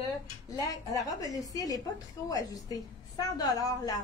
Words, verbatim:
La, la robe, elle aussi, elle n'est pas trop ajustée. cent dollars la